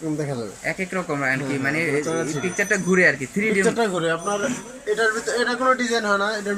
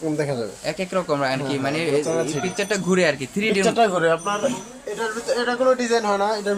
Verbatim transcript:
দেখা যাবে এক এক রকম আর কি, মানে পিকচারটা ঘুরে আর কি থ্রি ডি পিকচারটা ঘুরে আপনার এটার ভিতরে এটা কোনো ডিজাইন হয় না, এটা